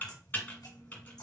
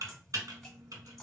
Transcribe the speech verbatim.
(no speech)